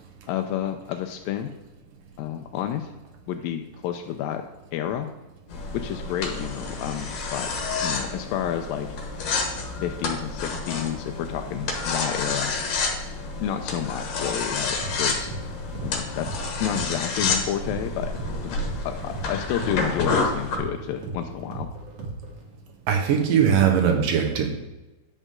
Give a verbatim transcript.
of a, of a spin uh, on it would be closer to that era, which is great, you know, um, but you know, as far as like fifties and sixties, if we're talking that era, not so much really. You know, that's not exactly my forte, but I, I still do enjoy listening to it once in a while. I think you have an objective